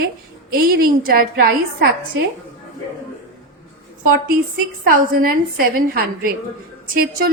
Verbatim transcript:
এই রিংটার প্রাইস থাকছে forty six thousand seven hundred.